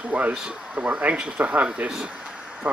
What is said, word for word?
was they were anxious to have this